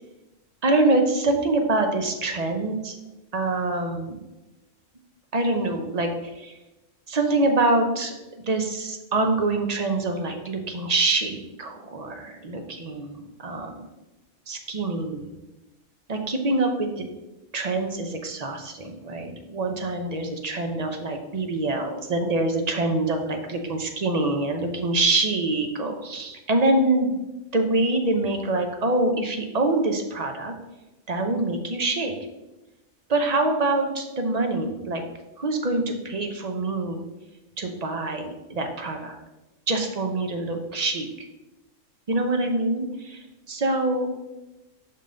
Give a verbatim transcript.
I don't know. It's something about this trend. Um, I don't know. Like something about this ongoing trends of like looking chic or looking um, skinny. Like keeping up with the trends is exhausting, right? One time there's a trend of like B B Ls, then there's a trend of like looking skinny and looking chic, or, and then the way they make like, oh, if you own this product, that will make you chic. But how about the money? Like, who's going to pay for me to buy that product just for me to look chic? You know what I mean? So